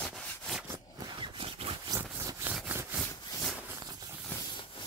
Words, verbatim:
(no speech)